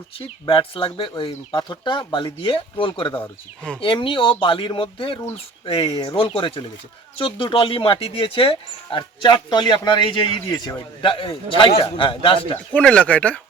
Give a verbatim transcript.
উচিত ব্যাটস লাগবে, ওই পাথরটা বালি দিয়ে রোল করে দেওয়ার উচিত। এমনি ও বালির মধ্যে রুলস এই রোল করে চলে গেছে। চোদ্দ টলি মাটি দিয়েছে আর চার টলি আপনার এই যে ই দিয়েছে ওই ছাইটা, হ্যাঁ ডাস্টটা। কোন এলাকা এটা?